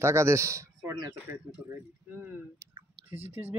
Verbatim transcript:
टाका देश सोडण्याचा प्रयत्न करू राहिली.